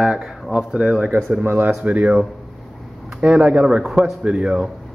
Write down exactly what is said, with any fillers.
Back off today, like I said in my last video, and I got a request video